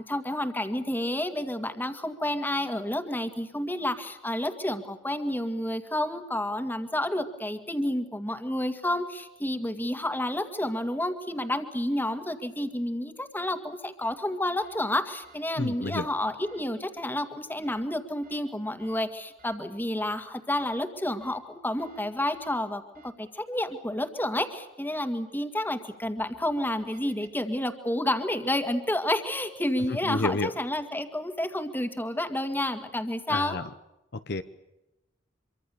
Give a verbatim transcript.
Trong cái hoàn cảnh như thế, bây giờ bạn đang không quen ai ở lớp này thì không biết là, ờ, lớp trưởng có quen nhiều người không? Có nắm rõ được cái tình hình của mọi người không? Thì bởi vì họ là lớp trưởng mà, đúng không? Khi mà đăng ký nhóm rồi cái gì thì mình nghĩ chắc chắn là cũng sẽ có thông qua lớp trưởng á. Thế nên là Ừm, mình nghĩ mình là hiểu. họ ít nhiều chắc chắn là cũng sẽ nắm được thông tin của mọi người. Và bởi vì là thật ra là lớp trưởng họ cũng có một cái vai trò và cũng có cái trách nhiệm của lớp trưởng ấy. Thế nên là mình tin chắc là chỉ cần bạn không làm cái gì đấy, kiểu như là, cố gắng để gây ấn tượng ấy, thì mình nghĩ là Mình hiểu, họ chắc hiểu. chắn là sẽ cũng sẽ không từ chối bạn đâu nha. Bạn cảm thấy sao? À, ô kê.